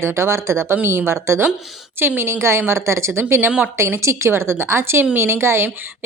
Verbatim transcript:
കേട്ടോ വറുത്തത്. അപ്പം മീൻ വറുത്തതും ചെമ്മീനും കായും വറുത്തരച്ചതും പിന്നെ മുട്ടയിന് ചിക്കി വറുത്തതും. ആ ചെമ്മീനും കായും